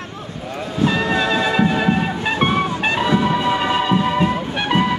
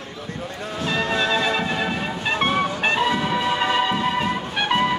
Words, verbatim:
(no speech)